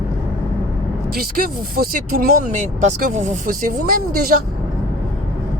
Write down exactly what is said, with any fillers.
Puisque vous faussez tout le monde, mais parce que vous vous faussez vous-même déjà.